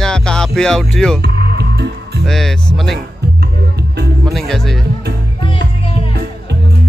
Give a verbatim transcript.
K A B Audio. Eh, mening. Mening guys sih.